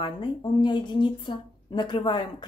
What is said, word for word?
У меня единица. Накрываем